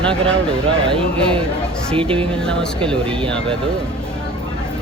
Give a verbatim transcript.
ना क्राउड हो रहा भाई कि सीट भी मिलना मुश्किल हो रही है यहाँ पे। तो